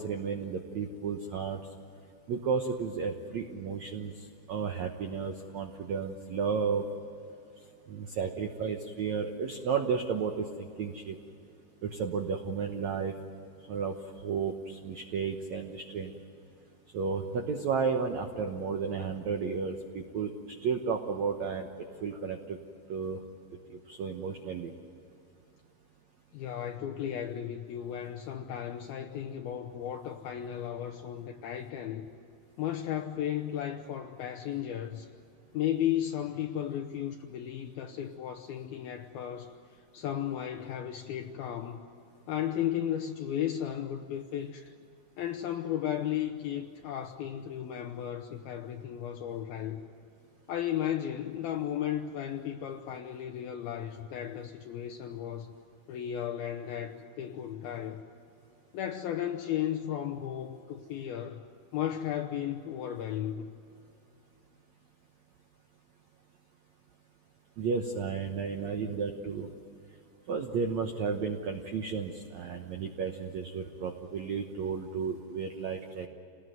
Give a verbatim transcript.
remain in the people's hearts because it is every emotions, uh, happiness, confidence, love, mm, sacrifice, fear. It's not just about his thinking ship. It's about the human life, full of hopes, mistakes, and strength. So that is why even after more than a hundred years, people still talk about and it feel connected to with you so emotionally. Yeah, I totally agree with you. And sometimes I think about what the final hours on the Titanic must have felt like for passengers. Maybe some people refused to believe the ship was sinking at first. Some might have stayed calm and thinking the situation would be fixed. And some probably kept asking crew members if everything was all right. I imagine the moment when people finally realized that the situation was real and that they could die. That sudden change from hope to fear must have been overwhelming. Yes, and I imagine that too. First, there must have been confusions, and many passengers were probably told to wear life jackets